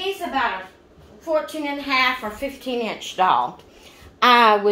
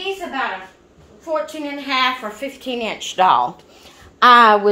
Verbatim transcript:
He's about a fourteen and a half or fifteen inch doll. I was